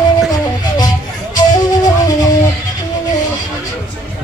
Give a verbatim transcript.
(no speech)